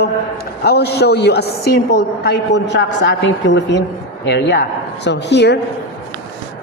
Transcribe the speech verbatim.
I will show you a simple typhoon track sa ating Philippine area. So here,